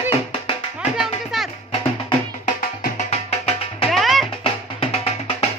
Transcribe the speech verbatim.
कौन सा उनके साथ